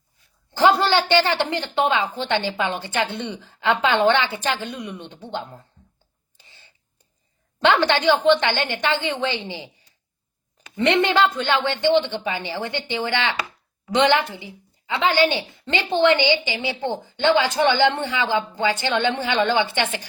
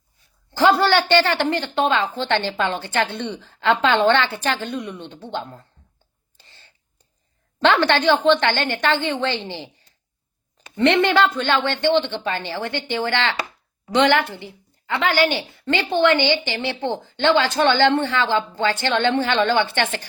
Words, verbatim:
ครอบครัวละเตะถ้าตะมีตะโตบ่าวโคตาเนี่ยปาลอกระจากลืออ่ะปาลอระกระจากลือลุๆตะปูบ่าวมั้งบ้ามันตาดีว่าโคตาเล่นเนี่ยตาเกยเว้ยเนี่ยไม่ไม่บ้าพูดละเว้ยเตะโอตะกปาเนี่ยเว้ยเตะเตะเวลาเบลาถุลีอาบ้าเล่นเนี่ยไม่ปูวันเนี่ยแต่ไม่ปูแล้วว่าชอลแล้วมือหาว่าว่าเชลแล้วมือหาแล้วว่าจะสัก